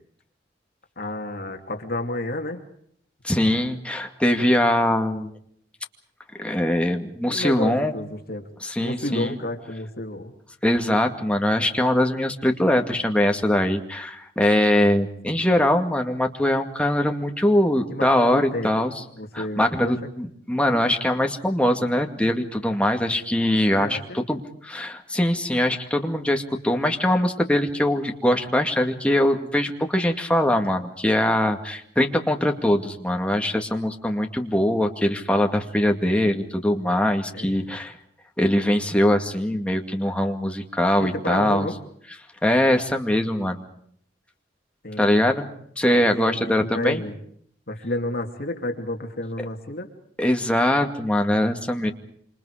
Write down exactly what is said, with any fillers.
a quatro da manhã, né? Sim, teve a é, Os melhores de Mucilon, todos os tempos. sim, Mucilon, sim, craque do Mucilon. exato, mano. Eu acho que é uma das minhas prediletas também, essa daí. É, em geral, mano, o Matuê é um cara muito Que da máquina do hora e tal. tempo você Máquina do. acha? Mano, eu acho que é a mais famosa, né? Dele e tudo mais. Acho que. Você Acho que acha? todo. Sim, sim, acho que todo mundo já escutou. Mas tem uma música dele que eu gosto bastante, que eu vejo pouca gente falar, mano. Que é a Trinta Contra Todos, mano. Eu acho essa música muito boa, que ele fala da filha dele e tudo mais, que É. ele venceu assim, meio que no ramo musical e Eita tal. Paralama? É essa mesmo, mano. Tá Tem, ligado? Você gosta tem dela também? também Uma Filha Não Nascida, que vai comprar pra Filha Não Nascida. Exato, mano, é essa mesmo.